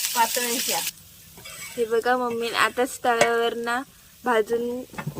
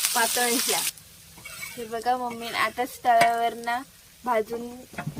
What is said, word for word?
पातळशा. हे बघा मम्मीने आताच तव्यावर ना भाजून